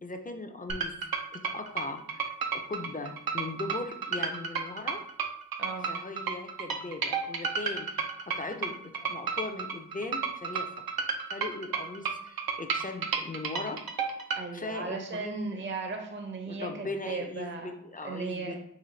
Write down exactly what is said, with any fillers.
إذا كان القميص اتقطع قبة من دبر يعني من ورا اه فهي كدابة، وإذا كان قطعته مقطوعة من قدام فهي صح. فلقوا القميص اتشد من ورا، ايوه علشان فالمهم يعرفوا ان هي ربنا كدابة، يثبت أو اللي هي يثبت